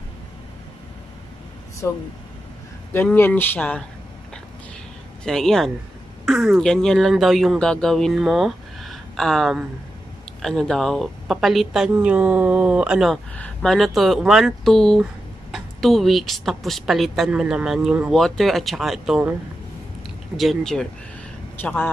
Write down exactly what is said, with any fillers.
So, ganyan siya. So, yan. Ganyan lang daw yung gagawin mo. Um, ano daw, papalitan nyo, ano, mano to, one to two weeks, tapos palitan mo naman yung water at saka itong ginger. Tsaka,